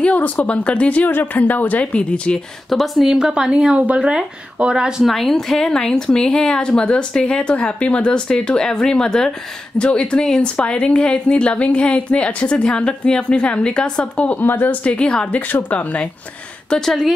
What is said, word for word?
और उसको बंद कर दीजिए और जब ठंडा हो जाए पी लीजिए। तो बस नीम का पानी यहाँ उबल रहा है और आज नाइन्थ है, नाइन्थ मई है, आज मदर्स डे है। तो happy mother's day to every mother जो इतनी इंस्पायरिंग है, इतनी लविंग है, इतने अच्छे से ध्यान रखती है अपनी फैमिली का। सबको मदर्स डे की हार्दिक शुभकामनाएं। तो चलिए